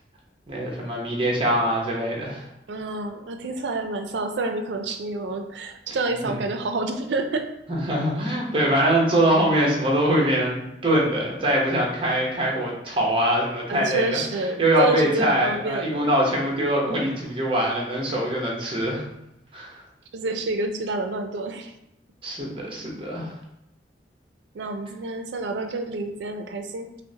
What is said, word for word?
那个什么迷迭香啊之类的。嗯，那听起来蛮骚，虽然你可吃哦，这样一想，感觉好好吃。对，反正做到后面什么都会变成炖的，再也不想开开火炒啊什么的，啊，确太累了，实，又要备这样是最菜，啊，一方便的，股脑全部丢到锅里煮就完了，能熟就能吃。这也是一个巨大的乱炖。是的，是的。那我们今天先聊到这里，今天很开心。